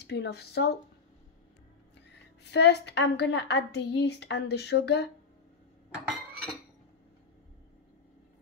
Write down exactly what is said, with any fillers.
teaspoon of salt. First, I'm going to add the yeast and the sugar.